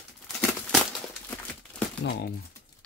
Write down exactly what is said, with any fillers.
No,